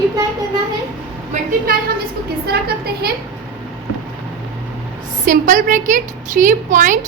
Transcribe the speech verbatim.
Multiply करना है। Multiply हम इसको किस तरह करते हैं, सिंपल ब्रैकेट थ्री पॉइंट